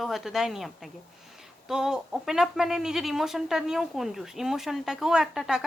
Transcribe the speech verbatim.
হয়তো দেয়নি আপনাকে। তো ওপেন আপ মানে নিজের ইমোশনটা নিয়েও কঞ্জুস, ইমোশনটাকেও একটা টাকা